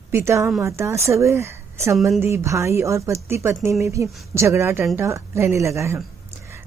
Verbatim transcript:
पिता माता सब संबंधी भाई और पति पत्नी में भी झगड़ा टंटा रहने लगा है।